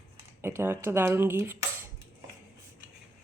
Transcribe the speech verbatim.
এটা একটা দারুণ গিফট।